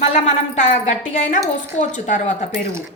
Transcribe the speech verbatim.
మళ్ళీ మనం గట్టిగా అయినా పోసుకోవచ్చు తర్వాత పెరుగు.